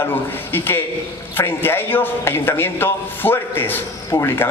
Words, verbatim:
salud y que frente a ellos, ayuntamiento, fuertes públicamente.